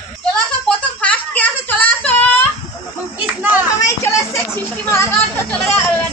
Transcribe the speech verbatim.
চলে আসো, প্রথম ফার্স্ট ক্লাসে চলে আসো। কৃষ্ণ প্রথমেই চলে এসেছে, সৃষ্টি মহাকার তো চলে